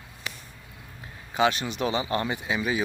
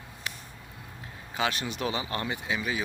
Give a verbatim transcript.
Karşınızda olan Ahmet Emre Yıldız.